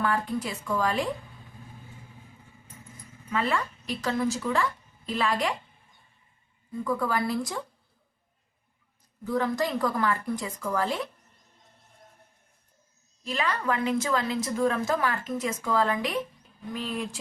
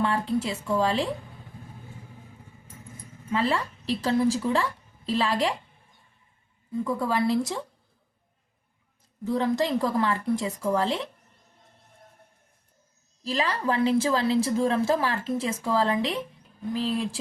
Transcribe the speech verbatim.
Marking చేసుకోవాలి. మళ్ళా ఇక్కడ నుంచి కూడా ఇలాగే ఇంకొక వన్ ఇంచు దూరంతో ఇంకొక మార్కింగ్ చేసుకోవాలి. ఇలా వన్ ఇంచు వన్ ఇంచు దూరంతో మార్కింగ్ చేసుకోవాలండి. మీ